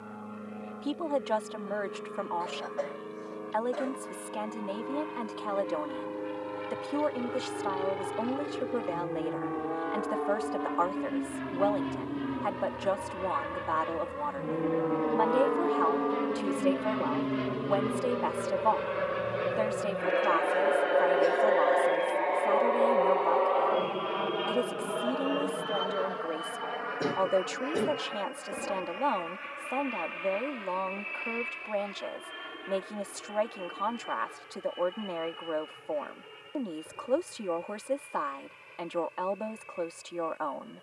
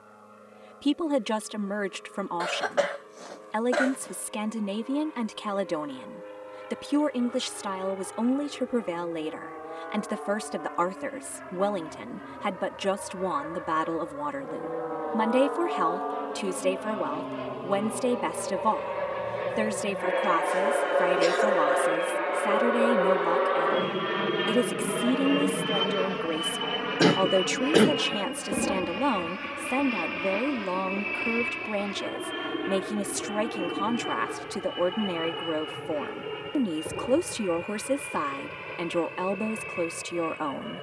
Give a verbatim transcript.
People had just emerged from Ocean. Elegance was Scandinavian and Caledonian. The pure English style was only to prevail later, and the first of the Arthurs, Wellington, had but just won the Battle of Waterloo. Monday for health, Tuesday for wealth, Wednesday best of all, Thursday for crosses, Friday for losses, Saturday no luck at all. It is exceedingly slender and graceful, although trees that chance to stand alone send out very long, curved branches, making a striking contrast to the ordinary grove form. Your knees close to your horse's side, and your elbows close to your own.